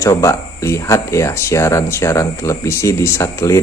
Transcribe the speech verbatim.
Coba lihat ya siaran-siaran televisi di satelit